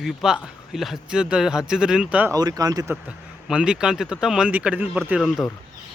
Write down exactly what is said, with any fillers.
ದೀಪ ಇಲ್ಲಿ ಹಚ್ಚಿದ ಹಚ್ಚಿದ್ರಿಂದ ಅವ್ರಿಗೆ ಕಾಣ್ತಿತ್ತ, ಮಂದಿಗೆ ಕಾಣ್ತಿತ್ತ, ಮಂದಿ ಈ ಕಡೆದಿಂದ ಬರ್ತಿರಂಥವ್ರು.